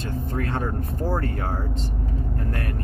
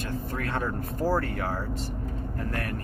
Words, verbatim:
to three hundred forty yards, and then